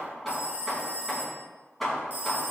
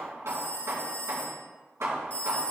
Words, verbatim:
(no speech)